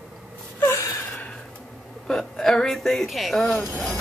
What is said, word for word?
But everything. Okay. Oh, God.